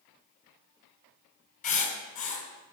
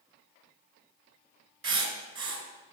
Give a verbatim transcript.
(no speech)